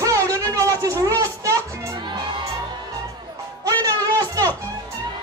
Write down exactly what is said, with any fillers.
Crowd, do you know what is roast duck?